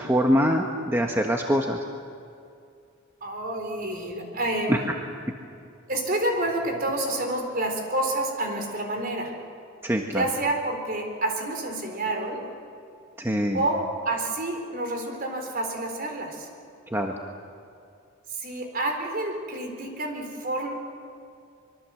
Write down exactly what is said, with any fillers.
forma de hacer las cosas. Ay, em, estoy de acuerdo que todos hacemos las cosas a nuestra manera, Sí, ya claro. sea porque así nos enseñaron Sí, o así nos resulta más fácil hacerlas. claro. Si alguien critica mi forma